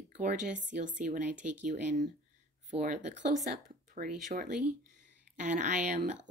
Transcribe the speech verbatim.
gorgeous. You'll see when I take you in for the close-up pretty shortly. And I am